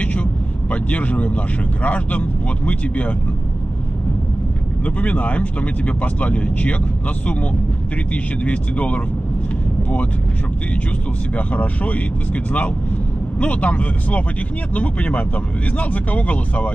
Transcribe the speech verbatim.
Поддерживаем наших граждан. Вот мы тебе напоминаем, что мы тебе послали чек на сумму три тысячи двести долларов. Вот, чтобы ты чувствовал себя хорошо и, так сказать, знал. Ну, там слов этих нет, но мы понимаем, там, и знал, за кого голосовать.